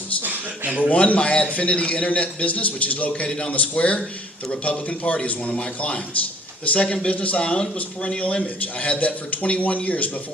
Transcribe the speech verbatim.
Number one, my Adfinity Internet business, which is located on the square. The Republican Party is one of my clients. The second business I owned was Perennial Image. I had that for twenty-one years before